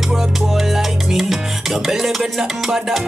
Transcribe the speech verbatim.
Poor boy like me, don't believe in nothing but that.